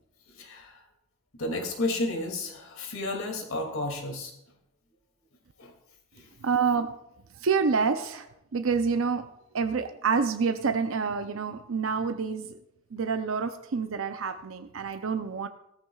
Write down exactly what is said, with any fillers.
The next question is fearless or cautious? uh, Fearless, because you know every, as we have said, in uh, you know nowadays there are a lot of things that are happening and I don't want